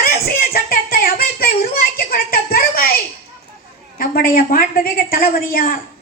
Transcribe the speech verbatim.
அரசியல் சட்டத்தை அமைப்பை உருவாக்கி கொடுத்த பெருமை நம்முடைய மாண்புமிகு தளபதியார்